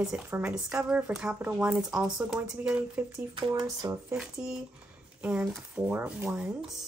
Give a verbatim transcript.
Is it for my Discover? For Capital One, it's also going to be getting fifty-four, so fifty and four ones.